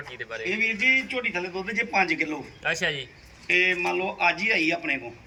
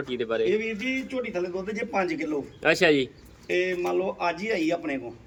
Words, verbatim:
ਝੋਟੀ ਦੇ ਬਾਰੇ ਇਹ ਵੀਰ ਜੀ ਝੋਟੀ ਥੱਲੇ ਦੁੱਧ ਜੇ ਪੰਜ ਕਿਲੋ। ਅੱਛਾ ਜੀ। ਇਹ ਮੰਨ ਲਓ ਅੱਜ ਹੀ ਆਈ ਆਪਣੇ ਕੋਲ।